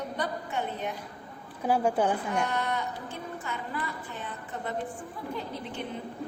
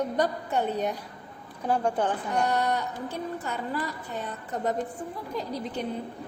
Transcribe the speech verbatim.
Kebab kali ya. Kenapa tuh alasannya? Uh, mungkin karena kayak kebab itu kan kayak dibikin